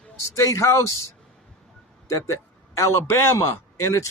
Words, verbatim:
State House that the Alabama in its